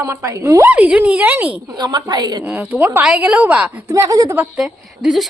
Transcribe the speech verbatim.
আমার পায়ে রিজু নিয়ে যায়নি, আমার পায়ে গেছে। তোমার পায়ে গেলেও বা তুমি একা যেতে পারতে। রিজু